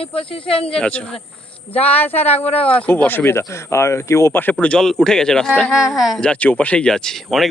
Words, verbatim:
Position যে যা আসার একবারে খুব অসুবিধা। আর কি ও পাশে পুরো জল উঠে গেছে রাস্তায়, যাচ্ছি ও পাশেই যাচ্ছি অনেক